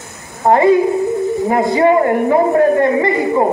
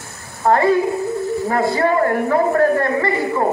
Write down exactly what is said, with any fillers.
Ahí nació el nombre de México.